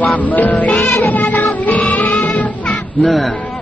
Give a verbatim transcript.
ความเอ่ยเนื้อ